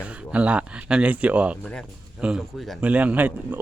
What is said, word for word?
นั่นละนั่นยังสิออกมื้อแรกต้องคุยกันมื้อแรกให้